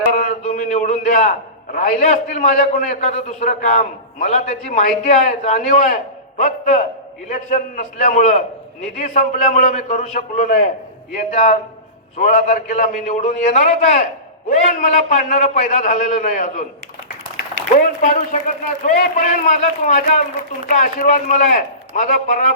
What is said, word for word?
तर तुम्ही निवडून द्या. राहिले असतील माझ्याकडून एखादं दुसरं काम, मला त्याची माहिती आहे, जाणीव आहे, फक्त इलेक्शन नसल्यामुळं, निधी संपल्यामुळं मी करू शकलो नाही. येत्या सोळा तारखेला मी निवडून येणारच आहे. कोण मला पाडणारं पैदा झालेलं नाही, अजून कोण पाडू शकत नाही. जोपर्यंत माझा माझा तुमचा आशीर्वाद मला आहे, माझा पराभव